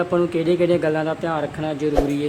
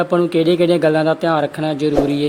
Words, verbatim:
ਆਪਾਂ ਨੂੰ ਕਿਹੜੀਆਂ ਕਿਹੜੀਆਂ ਗੱਲਾਂ ਦਾ ਧਿਆਨ ਰੱਖਣਾ ਜ਼ਰੂਰੀ ਹੈ।